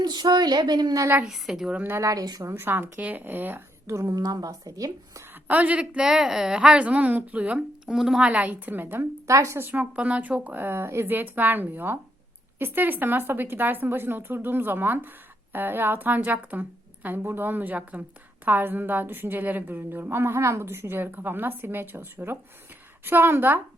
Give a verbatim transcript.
Şimdi şöyle benim neler hissediyorum, neler yaşıyorum şu anki e, durumumdan bahsedeyim. Öncelikle e, her zaman umutluyum. Umudumu hala yitirmedim. Ders çalışmak bana çok e, eziyet vermiyor. İster istemez tabii ki dersin başına oturduğum zaman e, ya atanacaktım. Yani burada olmayacaktım tarzında düşüncelere bürünüyorum. Ama hemen bu düşünceleri kafamdan silmeye çalışıyorum. Şu anda